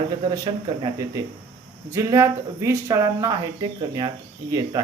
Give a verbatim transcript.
मार्गदर्शन करण्यात येते. जिल्ह्यात वीस शाळांना हायटेक करण्यात येत आहे.